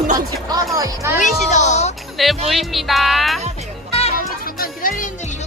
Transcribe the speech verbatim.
보이시죠? 네, 보입니다. 잠깐 기다리는 중